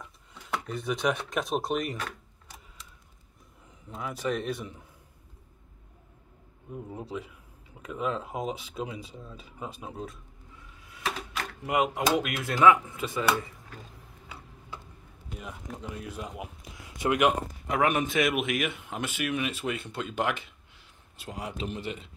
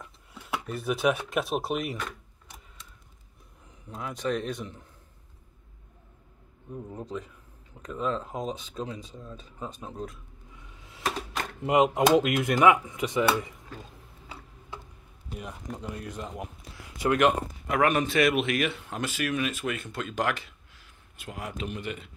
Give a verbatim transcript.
Is the kettle clean? I'd say it isn't. Ooh, lovely. Look at that, all that scum inside. That's not good. Well, I won't be using that to say. Yeah, I'm not going to use that one. So we got a random table here. I'm assuming it's where you can put your bag. That's what I've done with it.